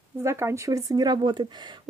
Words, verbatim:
заканчивается, не работает.